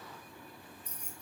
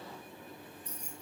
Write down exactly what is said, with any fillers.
(no speech)